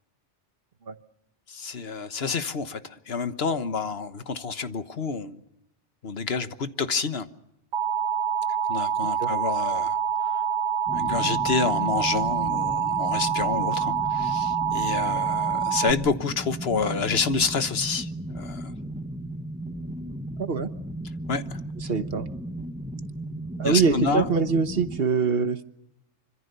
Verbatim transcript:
Ouais. C'est, heu, c'est assez fou, en fait et en même temps, ben, vu qu'on transpire beaucoup, on on dégage beaucoup de toxines qu'on a qu'on peut OK. avoir, heu, ingurgitées en mangeant ou en respirant ou autre et heu, ça aide beaucoup, je trouve, pour, heu, la gestion du stress aussi, heu Ah ouais? Ouais. Je savais pas. Il Ah y a oui, il ce y a qu'on quelqu'un qui a m'a dit aussi que